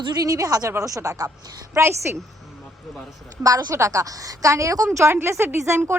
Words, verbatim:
মজুরি নিবে হাজার বারোশো টাকা, প্রাইসিং বারোশো টাকা। কারণ এরকম জয়েন্টলেসের ডিজাইন করে